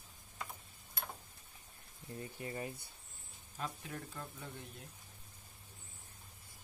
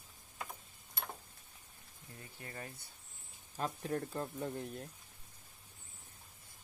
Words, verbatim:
देखिए guys, half thread cup लगाइए।